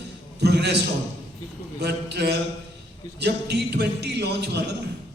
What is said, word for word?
progress on, but जब T twenty launch हुआ था ना